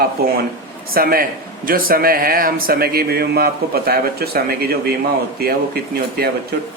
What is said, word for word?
upon समय, जो समय है हम समय की विमा आपको पता है बच्चों, समय की जो विमा होती है वो कितनी होती है बच्चों